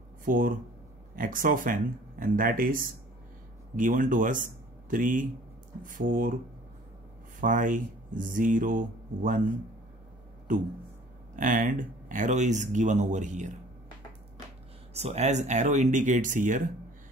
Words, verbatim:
for x of n, and that is given to us three, four, five, zero, one, two, and arrow is given over here. So as arrow indicates here,